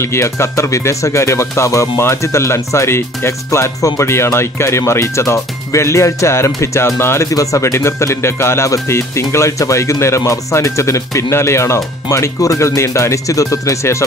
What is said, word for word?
നൽകിയ ഖത്തർ വിദേശകാര്യ വക്താവ് മാജിദ് അൽ അൻസാരി എക്സ് പ്ലാറ്റ്ഫോം വഴിയാണ് ഇക്കാര്യം അറിയിച്ചത്. വെള്ളിയാഴ്ച ആരംഭിച്ച നാല് ദിവസ വെടിനിർത്തലിന്റെ കാലാവധി തിങ്കളാഴ്ച വൈകുന്നേരം അവസാനിച്ചതിന് പിന്നാലെയാണ് മണിക്കൂറുകൾ നീണ്ട അനിശ്ചിതത്വത്തിനു ശേഷം